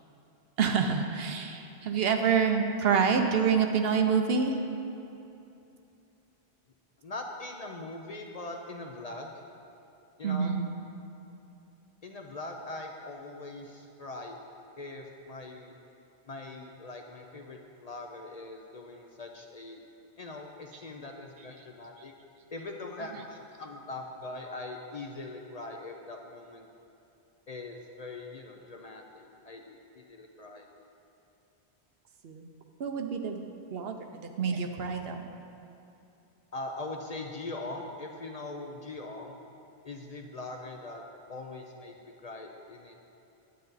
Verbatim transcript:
Have you ever cried during a Pinoy movie? Not in a movie, but in a vlog. You know, Mm-hmm. in a vlog, I always cry if my my like my favorite vlogger is doing such a you know a scene that is very dramatic. Even though I'm I'm a tough guy, I easily cry if that moment is very you know dramatic. I easily cry. Who would be the vlogger that made you cry though? Uh, I would say Jiong. If you know Jiong, is the blogger that always make me cry in it.